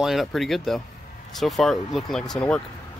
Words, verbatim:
Lining up pretty good though. So far, looking like it's going to work.